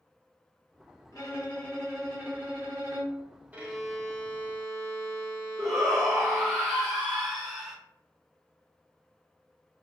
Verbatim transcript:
(no speech)